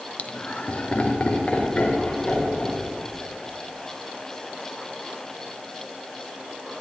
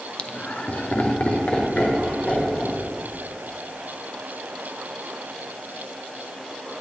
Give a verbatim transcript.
(no speech)